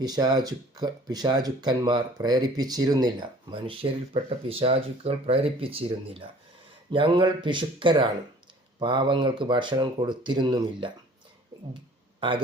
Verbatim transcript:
പിശാചുക്ക പിശാചുക്കന്മാർ പ്രേരിപ്പിച്ചിരുന്നില്ല. മനുഷ്യരിൽപ്പെട്ട പിശാചുക്കൾ പ്രേരിപ്പിച്ചിരുന്നില്ല. ഞങ്ങൾ പിശുക്കരാണ്, പാവങ്ങൾക്ക് ഭക്ഷണം കൊടുത്തിരുന്നുമില്ല.